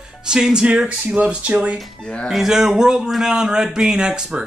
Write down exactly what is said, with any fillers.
Shane's here because he loves chili. Yeah. He's a world-renowned red bean expert.